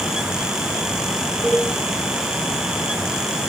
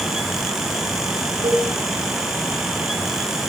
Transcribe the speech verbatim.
(no speech)